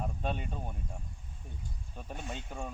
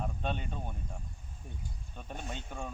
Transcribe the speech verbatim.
ಅರ್ಧ ಲೀಟ್ರ್ ಒಂದು ಟನ್ ಜೊತೆಲಿ ಮೈಕ್ರೋ